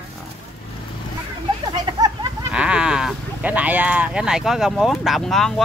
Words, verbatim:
À, cái này cái này có rau muống đồng ngon quá.